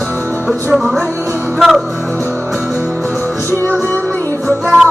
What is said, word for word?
but you're my raincoat, shielding me from now.